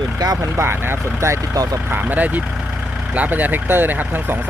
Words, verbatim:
หนึ่งหมื่นเก้าพัน บาทนะครับสนใจติดต่อสอบถามมาได้ที่ร้านปัญญาแท็กเตอร์นะครับทั้งสอง